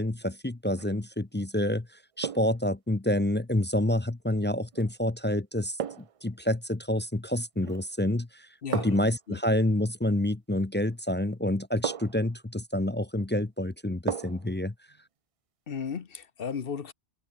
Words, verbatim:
verfügbar sind für diese Sportarten, denn im Sommer hat man ja auch den Vorteil, dass die Plätze draußen kostenlos sind und die Ja. meisten Hallen muss man mieten und Geld zahlen und als Student tut es dann auch im Geldbeutel 'n bisschen weh. Mhm. Ähm, wo du